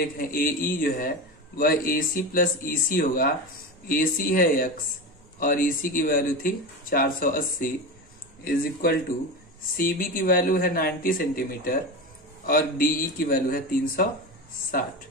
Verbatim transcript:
ए ई जो है वह ए सी प्लस ई सी होगा। ए सी है x और ई सी की वैल्यू थी चार सौ अस्सी is equal to C B की वैल्यू है नब्बे सेंटीमीटर और डी ई की वैल्यू है तीन सौ साठ।